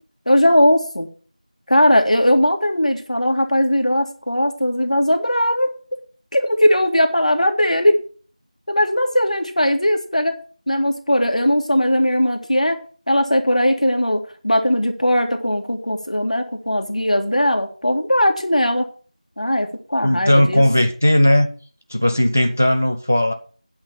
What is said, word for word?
Eu já ouço. Cara, eu, eu mal terminei de falar, o rapaz virou as costas e vazou bravo, que eu não queria ouvir a palavra dele. Você imagina se a gente faz isso? Pega, né, vamos supor, eu não sou, mas a minha irmã que é, ela sai por aí querendo, batendo de porta com, com, com, né, com, com as guias dela, o povo bate nela. Ah, eu fico com a raiva disso. Tentando converter, né? Tipo assim, tentando falar.